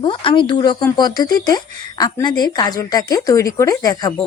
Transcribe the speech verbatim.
আমি দু রকম পদ্ধতিতে আপনাদের কাজলটাকে তৈরি করে দেখাবো।